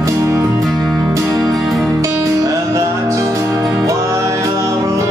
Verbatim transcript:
(no speech)